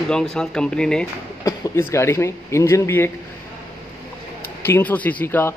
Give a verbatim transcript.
के साथ कंपनी ने इस गाड़ी में इंजन भी एक तीन सौ सीसी का